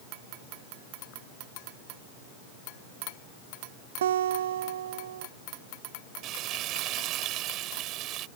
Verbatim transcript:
(no speech)